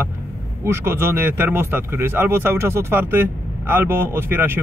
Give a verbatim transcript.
uszkodzony termostat, który jest albo cały czas otwarty, albo otwiera się